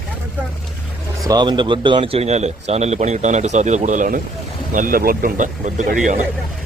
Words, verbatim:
സ്രാവിൻ്റെ blood കാണിച്ചു കഴിഞ്ഞാൽ ചാനലിൽ പണി കിട്ടാനായിട്ട് സാധ്യത കൂടുതലാണ്. നല്ല ബ്ലഡ് ഉണ്ട്, ബ്ലഡ് കഴിയാണ്.